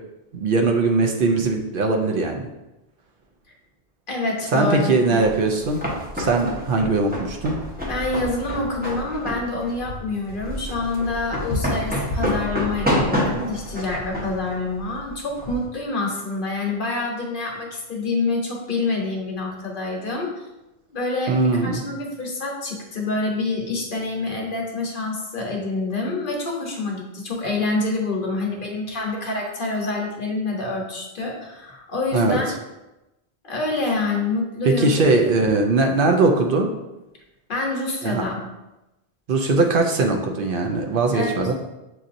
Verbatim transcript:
yarın öbür gün mesleğimizi alabilir yani. Evet. Sen doğru. Peki ne yapıyorsun? Sen hangi bölüm okumuştun? Ben yazılım okudum ama ben de onu yapmıyorum. Şu anda uluslararası pazarlama yapıyorum. Dış ticaret ve pazarlama. Çok mutluyum aslında. Yani bayağıdır ne yapmak istediğimi çok bilmediğim bir noktadaydım. Böyle hmm. karşıma bir fırsat çıktı. Böyle bir iş deneyimi elde etme şansı edindim. Ve çok hoşuma gitti. Çok eğlenceli buldum. Hani benim kendi karakter özelliklerimle de örtüştü. O yüzden... Evet. Öyle yani, mutluyum. Peki şey, e, ne, nerede okudun? Ben Rusya'da. Yani, Rusya'da kaç sene okudun yani? Vazgeçmeden. Evet.